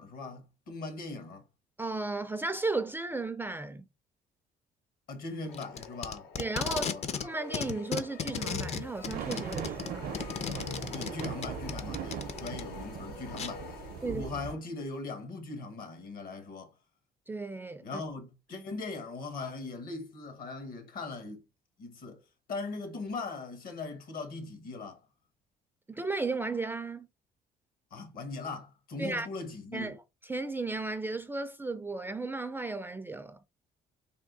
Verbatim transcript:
是吧？动漫电影儿哦，好像是有真人版。啊，真人版是吧？对，然后动漫电影你说是剧场版，它好像确实有出版。对，剧场版，剧场版的专业有名词儿，剧场版。对对我好像记得有两部剧场版，应该来说。对，呃，然后真人电影儿我好像也类似，好像也看了一一次，但是那个动漫现在出到第几季了？动漫已经完结啦。啊，完结了，总对呀，共出了几季？前前几年完结的，出了四部，然后漫画也完结了。